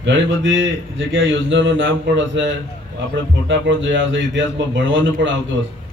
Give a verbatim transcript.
ઘણી બધી જગ્યાએ યોજનાનું નામ પણ હશે, આપણે ફોટા પણ જોયા હશે, ઇતિહાસમાં ભણવાનું પણ આવતું હશે.